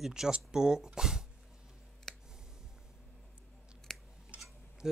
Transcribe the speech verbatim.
you just bought.